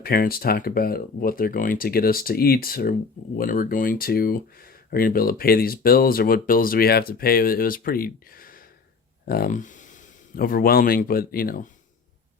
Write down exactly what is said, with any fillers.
Parents talk about what they're going to get us to eat, or when we're going to are going to be able to pay these bills, or what bills do we have to pay. It was pretty um, overwhelming, but, you know,